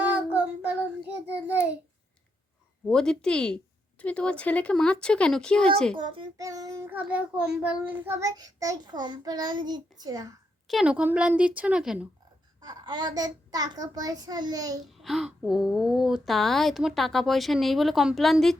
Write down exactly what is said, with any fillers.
ও দীপ্তি, তুমি তোমার ছেলেকে মারছো কেন? কি হয়েছে? খাবে কমপ্লেন খাবে তাই কমপ্লেন দিচ্ছি না। কেন কমপ্লেন দিচ্ছ না কেন? আমাদের টাকা পয়সা নেই। ও তাই, তোমার টাকা পয়সা নেই বলে কমপ্লেন দিচ্ছ?